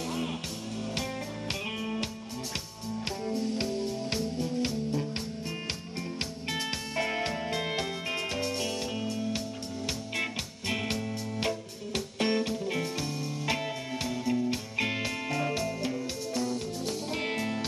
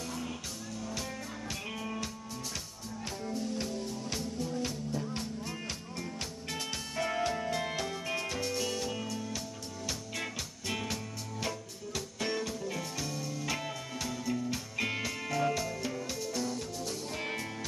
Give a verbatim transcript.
(no speech)